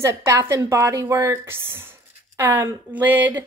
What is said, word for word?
at Bath and Body Works um, lid